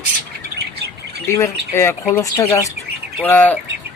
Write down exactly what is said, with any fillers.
ডিমের খোলসটা জাস্ট ওরা